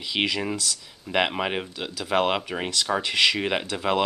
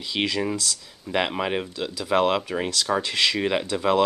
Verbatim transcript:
adhesions that might have d developed or any scar tissue that developed.